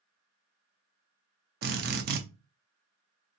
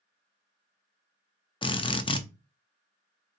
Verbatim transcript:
(no speech)